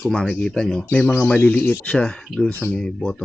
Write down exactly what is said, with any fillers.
kung makikita nyo, may mga maliliit siya dun sa may bottom